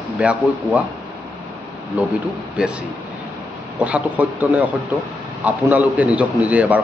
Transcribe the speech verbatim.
বেয়াকৈ কোৱা লবিটো বেছি। কথাটো সত্য নে অসত্য আপোনালোকে নিজক নিজে এবাৰ